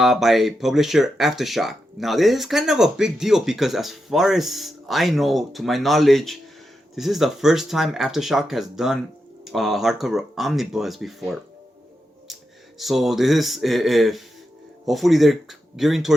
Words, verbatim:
uh, by publisher Aftershock. Now this is kind of a big deal because as far as I know, to my knowledge, this is the first time Aftershock has done a hardcover omnibus before. So this is, if hopefully they're gearing towards